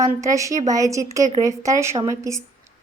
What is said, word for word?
সন্ত্রাসী বায়েজিদকে গ্রেফতারের সময়